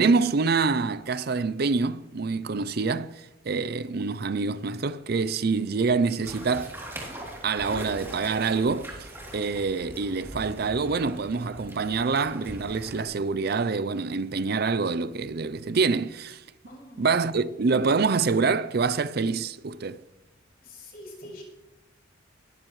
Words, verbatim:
Tenemos una casa de empeño muy conocida, eh, unos amigos nuestros, que si llega a necesitar a la hora de pagar algo eh, y le falta algo, bueno, podemos acompañarla, brindarles la seguridad de, bueno, empeñar algo de lo que, de lo que usted tiene. Va, eh, lo podemos asegurar que va a ser feliz usted. Sí, sí.